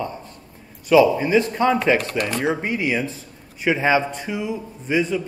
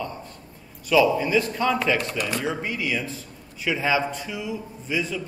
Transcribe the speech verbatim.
So, in this context then, your obedience should have two visibly